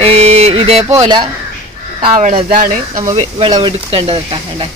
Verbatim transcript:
ഇതേപോലെ ആവണതാണ് നമ്മൾ വിളവെടുക്കേണ്ടത് കേട്ടോ.